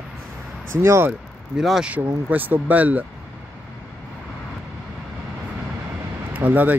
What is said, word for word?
Signori, vi lascio con questo bel... guardate